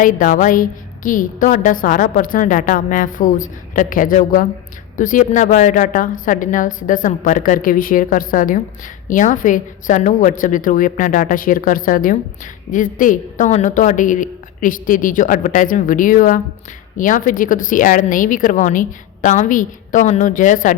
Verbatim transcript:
ਇਹ ਦਾਅਵਾ है कि ਤੁਹਾਡਾ ਸਾਰਾ ਪਰਸਨਲ ਡਾਟਾ महफूज ਰੱਖਿਆ ਜਾਊਗਾ। ਤੁਸੀਂ ਆਪਣਾ ਬਾਇਓਡਾਟਾ ਸਾਡੇ ਨਾਲ ਸਿੱਧਾ ਸੰਪਰਕ ਕਰਕੇ ਵੀ ਸ਼ੇਅਰ ਕਰ ਸਕਦੇ ਹੋ ਜਾਂ ਫਿਰ ਸਾਨੂੰ WhatsApp ਦੇ ਥਰੂ ਵੀ ਆਪਣਾ ਡਾਟਾ ਸ਼ੇਅਰ ਕਰ ਸਕਦੇ ਹੋ, ਜਿਸ ਤੇ ਤੁਹਾਨੂੰ ਤੁਹਾਡੀ ਰਿਸ਼ਤੇ ਦੀ ਜੋ ਐਡਵਰਟਾਈਜ਼ਮੈਂਟ ਵੀਡੀਓ ਆ ਜਾਂ ਫਿਰ ਜੇਕਰ ਤੁਸੀਂ ਐਡ ਨਹੀਂ ਵੀ ਕਰਵਾਉਣੀ ਤਾਂ ਵੀ ਤੁਹਾਨੂੰ ਜੋ